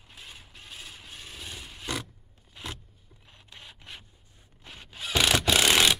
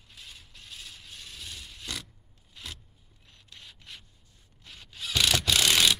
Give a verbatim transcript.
(no speech)